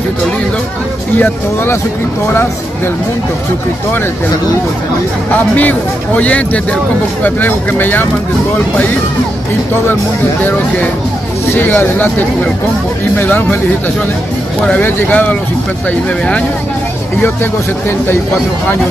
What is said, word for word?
Lindo, y a todas las suscriptoras del mundo, suscriptores del mundo, amigos, oyentes del Combo Play que me llaman de todo el país y todo el mundo entero que siga adelante con el Combo y me dan felicitaciones por haber llegado a los cincuenta y nueve años y yo tengo setenta y cuatro años.